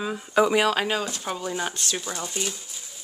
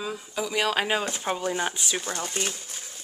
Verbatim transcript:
Um, oatmeal, I know it's probably not super healthy,